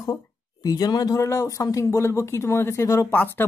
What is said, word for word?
দেখো পিজন মানে ধরে নাও সামথিং বলে দেবো কি তোমার কাছে, ধরো পাঁচটা